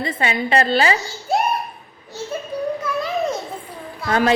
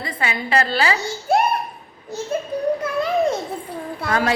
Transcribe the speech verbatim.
வந்து சென்டர்ல ஆமா